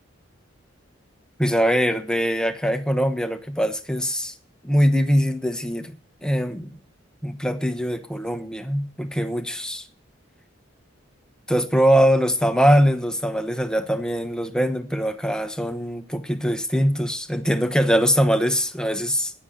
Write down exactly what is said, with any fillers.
Pues a ver, de acá de Colombia, lo que pasa es que es muy difícil decir em, un platillo de Colombia, porque hay muchos. Tú has probado los tamales, los tamales allá también los venden, pero acá son un poquito distintos. Entiendo que allá los tamales a veces